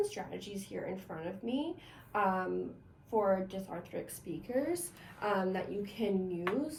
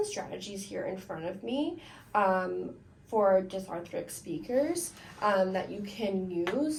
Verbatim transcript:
strategies here in front of me um, for dysarthric speakers um, that you can use